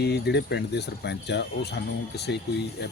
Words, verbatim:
ਜਿਹੜੇ ਪਿੰਡ ਦੇ ਸਰਪੰਚ ਆ ਉਹ ਸਾਨੂੰ ਕਿਸੇ ਕੋਈ